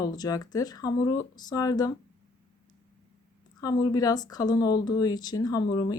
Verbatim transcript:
olacaktır. Hamuru sardım. Hamur biraz kalın olduğu için hamurumu